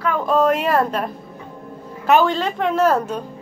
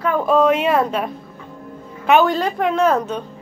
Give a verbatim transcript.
Oi, anda. Cauile Fernando.